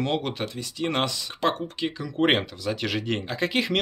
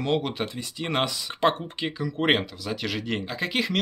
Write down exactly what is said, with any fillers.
могут отвести нас к покупке конкурентов за те же деньги. О каких